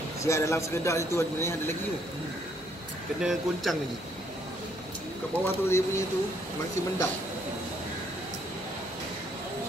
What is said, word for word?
Siap dalam sekedar situ sebenarnya ada lagi tu. Hmm. Kena goncang lagi. Kat bawah tu dia punya tu masih mendap.